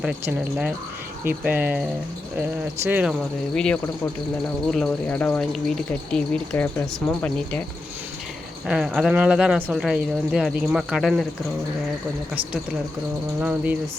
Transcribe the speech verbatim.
பிரச்சனை இல்லை. இப்போ ஆக்சுவலி நம்ம ஒரு வீடியோ கூட போட்டிருந்தேன். நான் ஊரில் ஒரு இடம் வாங்கி வீடு கட்டி வீடு பிரசமும் பண்ணிட்டேன். அதனால தான் நான் சொல்கிறேன், இது வந்து அதிகமாக கடன் இருக்கிறவங்க, கொஞ்சம் கஷ்டத்தில் இருக்கிறவங்கலாம் வந்து இது